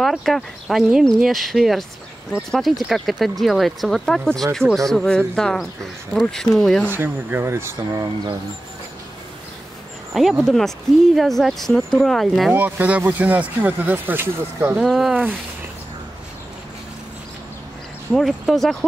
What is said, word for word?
Парка, они мне шерсть. Вот смотрите, как это делается. Вот так вот счесывают, да, вручную. Зачем вы говорите, что мы вам дали? А я а? буду носки вязать натуральные. Вот, когда будете носки, вы тогда спасибо скажете. Да. Может, кто захочет.